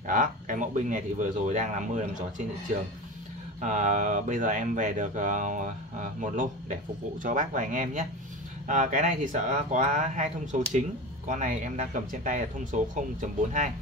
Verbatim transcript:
Đó, cái mẫu binh này thì vừa rồi đang làm mưa làm gió trên thị trường. à, Bây giờ em về được uh, một lô để phục vụ cho bác và anh em nhé. à, Cái này thì sẽ có hai thông số chính. Con này em đang cầm trên tay là thông số không chấm bốn hai.